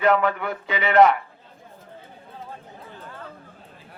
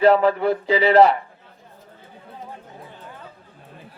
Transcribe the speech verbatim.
मजबूत केलेला